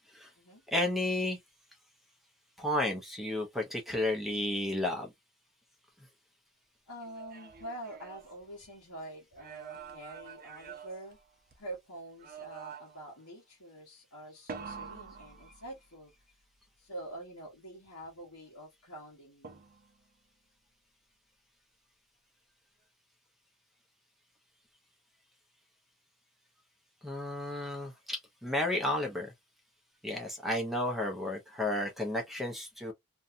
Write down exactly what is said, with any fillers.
Any poems you particularly love? Um, well, I've always enjoyed uh, Mary Oliver. Her poems uh, about natures are so serene and insightful. So, uh, you know, they have a way of grounding me. Mm, Mary Oliver. Yes, I know her work. Her connections to